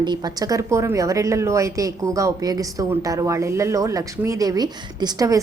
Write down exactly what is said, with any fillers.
ఈ పచ్చకర్పూరం ఎవరిళ్లలో అయితే ఎక్కువగా ఉపయోగిస్తూ ఉంటారో వాళ్ళ ఇళ్లలో లక్ష్మీదేవి తిష్ట